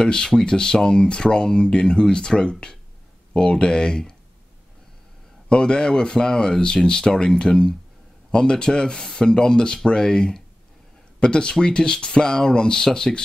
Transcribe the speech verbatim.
so sweet a song thronged in whose throat all day. Oh, there were flowers in Storrington, on the turf and on the spray, but the sweetest flower on Sussex